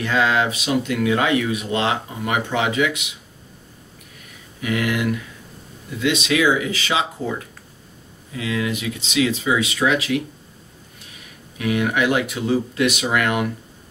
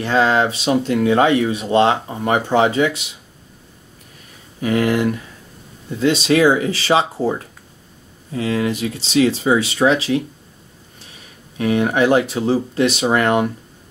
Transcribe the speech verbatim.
We have something that I use a lot on my projects, and this here is shock cord, and as you can see it's very stretchy, and I like to loop this around